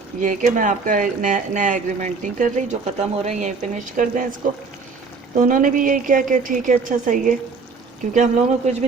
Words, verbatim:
ये कि मैं आपका नया नया एग्रीमेंट नहीं कर रही, जो ख़त्म हो रहा है यहीं फिनिश कर दें इसको। तो उन्होंने भी यही किया कि ठीक है, अच्छा सही है, क्योंकि हम लोगों को कुछ भी